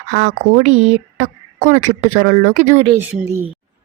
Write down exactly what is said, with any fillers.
ఆ కోడి టక్కున చుట్టు చొరల్లోకి దూరేసింది.